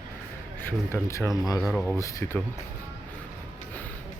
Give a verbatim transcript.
সুলতান শাহর মাজার অবস্থিত।